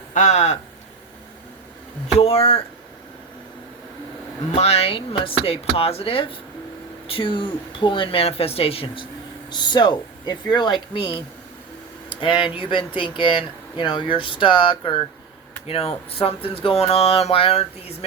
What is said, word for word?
uh, your mind must stay positive to pull in manifestations. So, if you're like me, and you've been thinking, you know, you're stuck, or, you know, something's going on, why aren't these